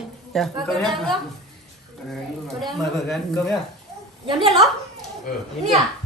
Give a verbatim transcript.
Dạ. Cơm nhá. Mời vợ ăn cơm nhá. Nhắm điện lắm. Ừ. Nè.